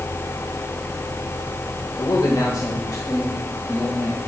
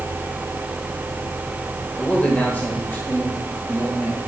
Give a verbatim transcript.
I will be announcing two more names.